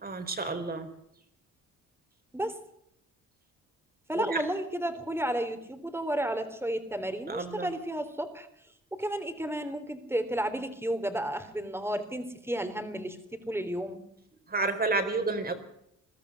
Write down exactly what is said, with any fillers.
آه إن شاء الله. بس. فلأ ولأ والله كده ادخلي على يوتيوب ودوّري على شوية تمارين إن شاء واشتغلي الله. فيها الصبح، وكمان إيه كمان ممكن ت تلعبي لِك يوجا بقى آخر النهار تنسي فيها الهَم اللي شُفتيه طول اليوم. هاعرف ألعب يوجا من أو